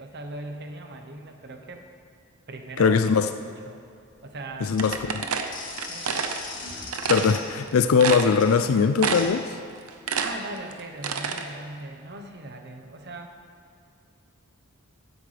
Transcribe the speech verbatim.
O sea, lo del genio maligno, creo que primero... Creo que eso es más... O sea... Eso es más como... Perdón, es como más del Renacimiento, tal vez. Ah, no, no, sí, dale. O sea,